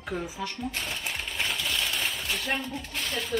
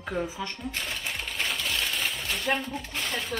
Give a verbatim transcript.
Donc, euh, franchement, j'aime beaucoup cette